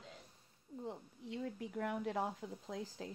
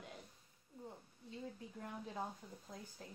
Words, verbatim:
you would be grounded off of the PlayStation.